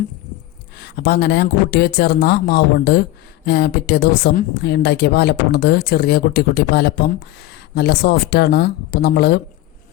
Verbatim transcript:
അപ്പോൾ അങ്ങനെ ഞാൻ കൂട്ടി വെച്ചേർന്ന മാവ് കൊണ്ട് പിറ്റേ ദിവസം ഉണ്ടാക്കിയ പാലപ്പമാണിത്. ചെറിയ കുട്ടി കുട്ടി പാലപ്പം, നല്ല സോഫ്റ്റാണ്. അപ്പോൾ നമ്മൾ